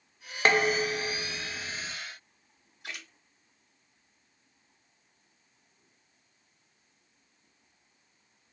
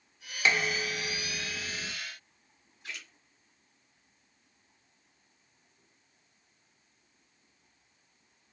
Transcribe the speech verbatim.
(no speech)